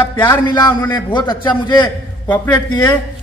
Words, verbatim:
प्यार मिला, उन्होंने बहुत अच्छा मुझे कोऑपरेट किए।